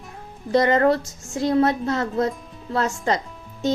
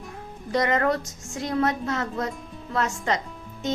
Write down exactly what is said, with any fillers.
दररोज श्रीमद भागवत वाचतात.